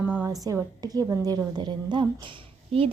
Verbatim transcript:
ಅಮಾವಾಸ್ಯೆ ಒಟ್ಟಿಗೆ ಬಂದಿರೋದರಿಂದ ಈ